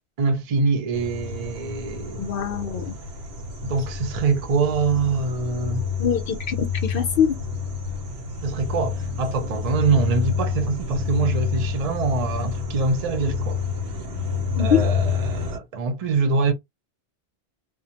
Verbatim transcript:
infini et... Waouh. Donc ce serait quoi? euh, Oui, c'est très, très facile. Ce serait quoi? Attends, attends, non, non, ne me dis pas que c'est facile parce que moi je réfléchis vraiment à un truc qui va me servir, quoi. Mhm. Euh, en plus, je dois